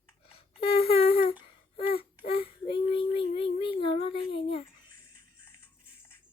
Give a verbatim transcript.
วิ่งวิ่งวิ่งวิ่งวิ่งเรารอดได้ไงเนี่ย